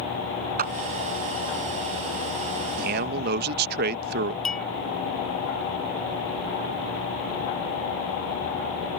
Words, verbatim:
The animal knows its trade thoroughly.